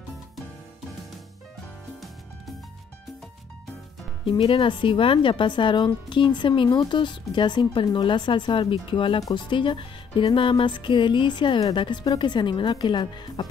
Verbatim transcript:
Y miren, así van, ya pasaron quince minutos, ya se impregnó la salsa barbecue a la costilla. Miren nada más qué delicia, de verdad que espero que se animen a que la a